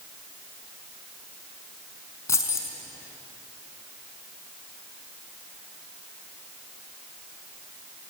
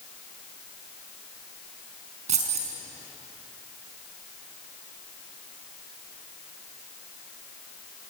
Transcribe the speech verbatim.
(no speech)